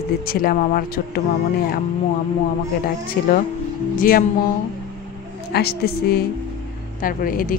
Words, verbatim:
দিচ্ছিলাম। আমার ছোট্ট মামুনি আম্মু আম্মু আমাকে ডাকছিল, জি আম্মু আসতেছি। তারপরে এদিকে